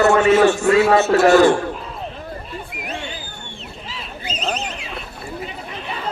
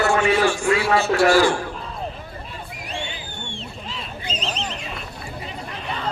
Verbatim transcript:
శ్రీనాథ్ గారు